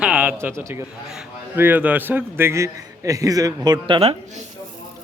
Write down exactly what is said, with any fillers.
আচ্ছা আচ্ছা ঠিক আছে। প্রিয় দর্শক, দেখি এই যে ভোটটা না